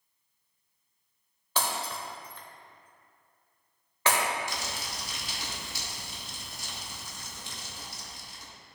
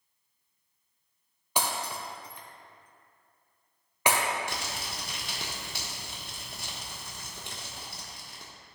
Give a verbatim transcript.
(no speech)